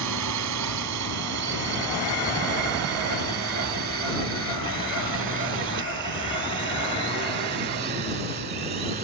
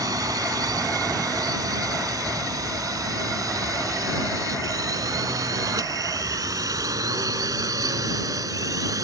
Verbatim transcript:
(no speech)